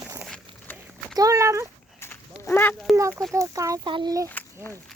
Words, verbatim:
तुला माग नको तो काय चालले